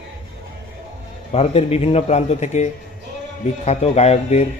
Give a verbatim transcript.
ভারতের বিভিন্ন প্রান্ত থেকে বিখ্যাত গায়কদের